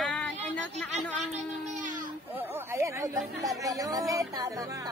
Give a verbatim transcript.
Ano, na ano ang... Oo, ayan. Ayan, ayan, ayan, tama.